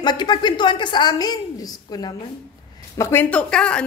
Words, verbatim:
Magkipagkwentuhan ka sa amin. Diyos ko naman. Makwento ka.